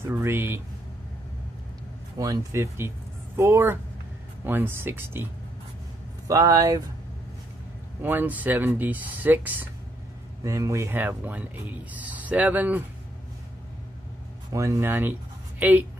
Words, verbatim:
three, one fifty-four, one sixty-five, one seventy-six, then we have one eighty-seven, one ninety-eight,